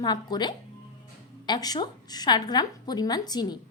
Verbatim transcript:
মাপ করে একশো ষাট গ্রাম পরিমাণ চিনি।